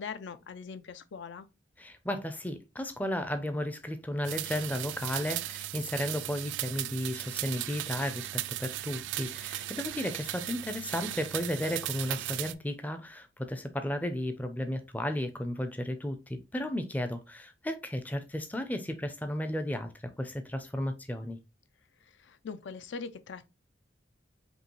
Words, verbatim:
Moderno, ad esempio a scuola? Guarda, sì, a scuola abbiamo riscritto una leggenda locale inserendo poi i temi di sostenibilità e rispetto per tutti. E devo dire che è stato interessante poi vedere come una storia antica potesse parlare di problemi attuali e coinvolgere tutti. Però mi chiedo, perché certe storie si prestano meglio di altre a queste trasformazioni? Dunque, le storie che tra